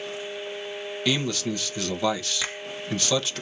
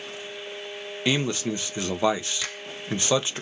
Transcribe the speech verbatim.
Aimlessness is a vice, and such